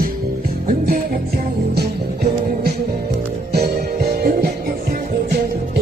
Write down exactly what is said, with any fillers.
언제나 자유롭고